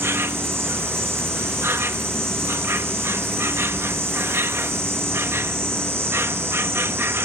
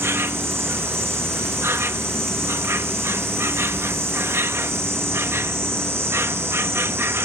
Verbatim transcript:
(no speech)